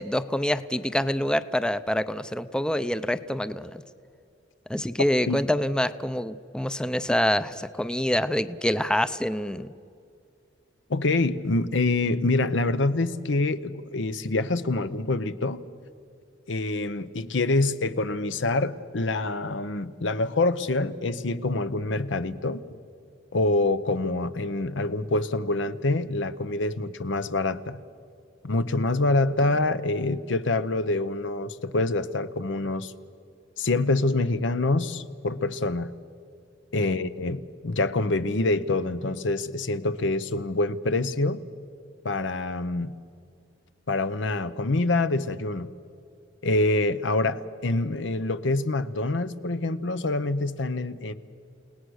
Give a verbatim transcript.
dos comidas típicas del lugar para, para conocer un poco y el resto McDonald's. Así que cuéntame más cómo, cómo son esas, esas comidas, de qué las hacen. Ok, mm, eh, mira, la verdad es que eh, si viajas como a algún pueblito em, y quieres economizar, la, mm, la mejor opción es ir como a algún mercadito o como en algún puesto ambulante. La comida es mucho más barata. Mucho más barata, eh, yo te hablo de unos, te puedes gastar como unos cien pesos mexicanos por persona, eh, ya con bebida y todo. Entonces siento que es un buen precio para, mm, para una comida, desayuno. Eh, ahora, en, en lo que es McDonald's, por ejemplo, solamente está en, el- en